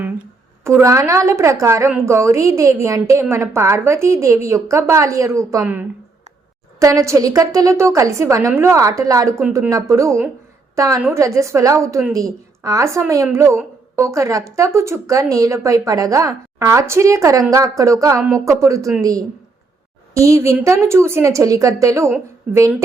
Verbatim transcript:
పురాణాల ప్రకారం గౌరీదేవి అంటే మన పార్వతీదేవి యొక్క బాల్య రూపం. తన చెలికత్తెలతో కలిసి వనంలో ఆటలాడుకుంటున్నప్పుడు తాను రజస్వల అవుతుంది. ఆ సమయంలో ఒక రక్తపు చుక్క నేలపై పడగా ఆశ్చర్యకరంగా అక్కడొక మొక్క పుడుతుంది. ఈ వింతను చూసిన చెలికత్తెలు వెంట